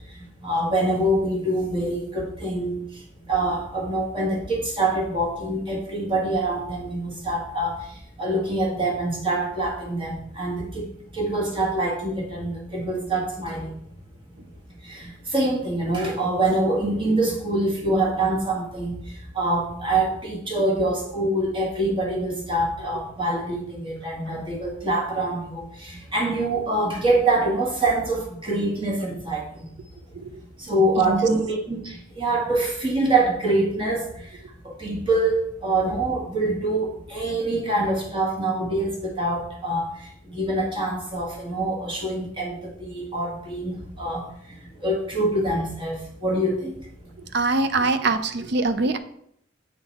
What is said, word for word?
Uh, whenever we do very good thing, uh, you know, when the kids started walking, everybody around them, you know, start uh, uh, looking at them and start clapping them, and the kid, kid will start liking it, and the kid will start smiling. Same thing, you know, uh, whenever in, in the school, if you have done something, uh, a teacher, your school, everybody will start uh, validating it, and uh, they will clap around you, and you uh, get that, you know, sense of greatness inside you. So uh, to Yes. yeah, to feel that greatness, uh, people uh, know will do any kind of stuff nowadays without uh, given a chance of, you know, showing empathy or being uh, uh, true to themselves. What do you think? I I absolutely agree.